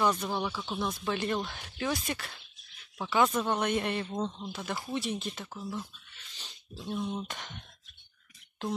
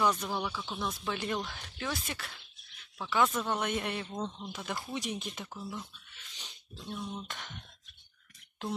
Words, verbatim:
Показывала, как у нас болел песик. Показывала я его. Он тогда худенький такой был. Вот.